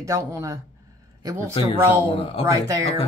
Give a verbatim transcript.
It don't want to, it wants to roll okay. right there. Okay.